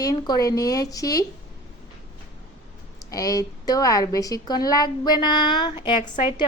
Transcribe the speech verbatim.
Clean করে নিয়েছি। এই তো আর বেশিক্ষণ লাগবে না। এক সাইডে